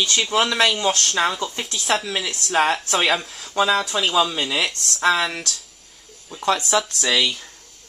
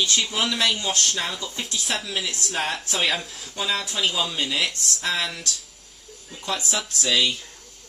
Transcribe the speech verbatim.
YouTube, we're on the main wash now. We've got fifty-seven minutes left. Sorry, um, one hour twenty-one minutes, and we're quite sudsy.